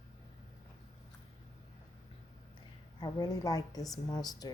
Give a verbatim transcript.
I really like this mustard.